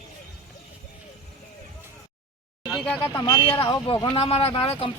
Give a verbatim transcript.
કાકા તમારી યાર આવો ભોગો ના મારા મારે